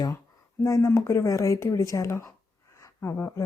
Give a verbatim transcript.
നമുക്കൊരു വെറൈറ്റി പിടിച്ചാലോ? അപ്പോൾ